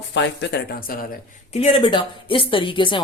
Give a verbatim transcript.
Five पे correct answer आ रहा है। क्लियर है बेटा? इस तरीके से